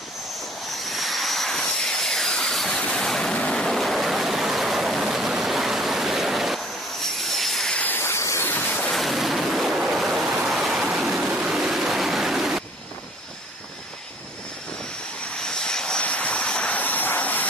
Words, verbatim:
(no speech)